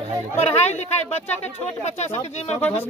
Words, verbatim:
पढ़ाई लिखाई बच्चा के छोट बच्चा सबके जिम्मा